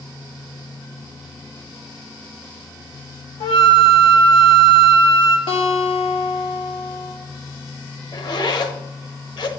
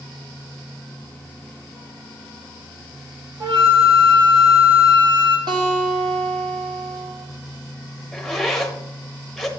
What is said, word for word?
(no speech)